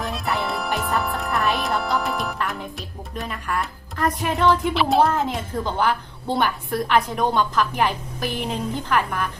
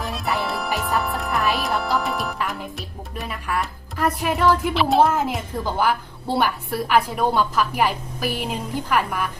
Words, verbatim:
ใจไปซับสไครต์แล้วก็ไปติดตามใน Facebook ด้วยนะคะอายแชโดว์ที่บูมว่าเนี่ยคือแบบว่าบูมอะซื้ออายแชโดว์มาพักใหญ่ปีหนึ่งที่ผ่านมา